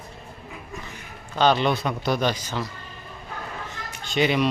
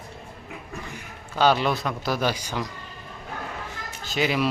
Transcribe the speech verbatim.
Carlo Santo dal San Sherry